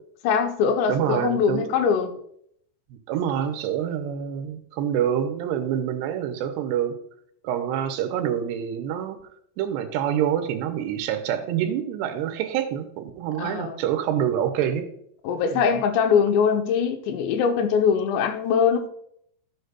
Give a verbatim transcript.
Sao? Sữa gọi là Đúng sữa rồi, không đường hay sữa có đường? đúng rồi, sữa, ơ, không đường, nếu mà mình mình lấy là sữa không đường. Còn, ơ, sữa có đường thì nó lúc mà cho vô á thì nó bị sệt sệt, nó dính với lại nó khét khét nữa, cũng hông ấy đâu, Ờ. sữa không đường là ô kê nhất. Ủa, vậy sao em Ừm. còn cho đường vô làm chi? Chị nghĩ đâu cần cho đường đồ ăn bơ đâu.